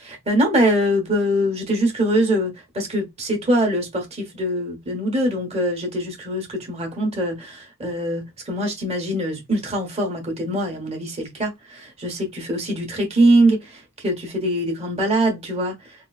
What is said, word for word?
Heu, non, bah, heu, peu j'étais juste curieuse, heu, parce que c'est toi le sportif de de nous deux, donc heu, j'étais juste curieuse que tu me racontes, heu heu, parce que moi je t'imagine, heu, ultra en forme à côté de moi et à mon avis c'est le cas. Je sais que tu fais aussi du trekking, que tu fais des des grandes balades, tu vois?